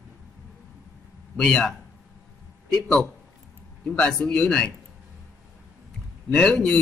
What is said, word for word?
Bây giờ tiếp tục chúng ta xuống dưới này, nếu như